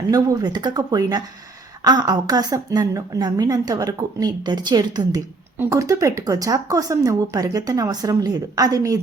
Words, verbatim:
నువ్వు వెతకకపోయినా ఆ అవకాశం నన్ను నమ్మినంత వరకు నీ దరి చేరుతుంది. గుర్తుపెట్టుకో, జాబ్ కోసం నువ్వు పరిగెత్తనవసరం లేదు. అది నీ